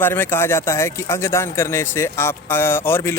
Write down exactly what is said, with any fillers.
बारे में कहा जाता है कि अंगदान करने से आप और भी